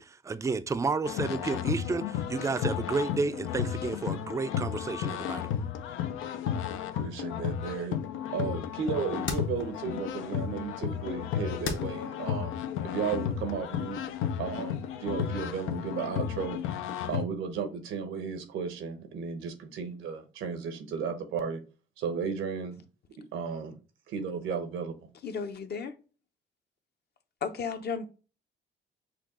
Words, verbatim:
Again, tomorrow, seven p m Eastern. You guys have a great day, and thanks again for a great conversation, everybody. Appreciate that, Derek. Uh, Keto, if you're available too, once again, I know you typically head that way. Um, if y'all want to come off mute, um, if, you're, if you're available, give an outro. Uh, we're going to jump to Tim with his question, and then just continue to transition to the after party. So, Adrian, um, Keto, if y'all available. Keto, are you there? Okay, I'll jump.